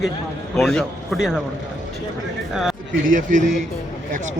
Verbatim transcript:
ਕੌਣ ਜੀ? ਖੁੱਡੀਆਂ ਸਾਹਿਬ। ਪੀਡੀਐਫ ਦੀ ਐਕਸਪੋ